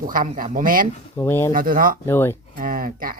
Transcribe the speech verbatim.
ตุคำกับโมเมนต์โมเมนต์เราตัวเนาะโดยอ่ากะ